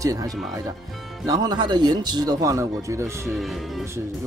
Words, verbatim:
剑还是什么来着？然后呢，它的颜值的话呢，我觉得是也是